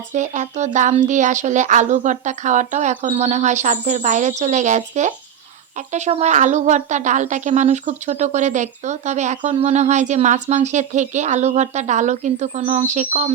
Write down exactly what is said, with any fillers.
আজকে এত দাম দিয়ে আসলে আলু ভর্তা খাওয়াটাও এখন মনে হয় সাধ্যের বাইরে চলে গেছে। একটা সময় আলু ভর্তা ডালটাকে মানুষ খুব ছোট করে দেখতো, তবে এখন মনে হয় যে মাছ মাংসের থেকে আলু ভর্তা ডালও কিন্তু কোনো অংশে কম